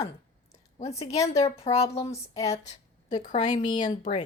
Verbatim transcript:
on. Once again, there are problems at the Crimean Bridge.